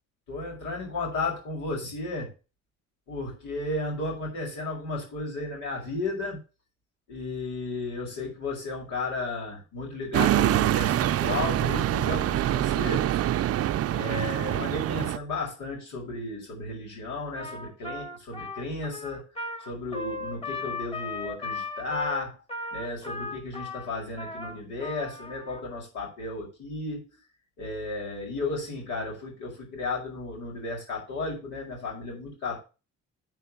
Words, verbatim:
Estou entrando em contato com você porque andou acontecendo algumas coisas aí na minha vida e eu sei que você é um cara muito ligado ao espiritual. É, eu andei pensando bastante sobre, sobre religião, né? sobre, cren sobre crença, sobre o, no que, que eu devo acreditar, né? Sobre o que, que a gente está fazendo aqui no universo, né? Qual que é o nosso papel aqui. É, e eu, assim, cara, eu fui, eu fui criado no, no universo católico, né? Minha família é muito católica.